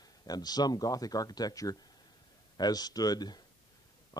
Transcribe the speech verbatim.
and some Gothic architecture has stood